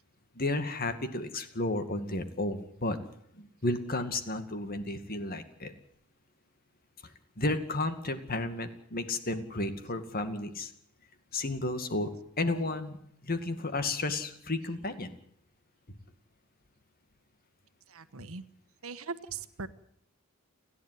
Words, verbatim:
They are happy to explore on their own, but will come snuggle when they feel like it. Their calm temperament makes them great for families, singles, or anyone looking for a stress free companion. Exactly. They have this